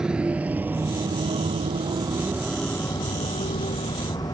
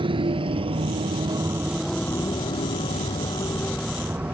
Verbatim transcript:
(no speech)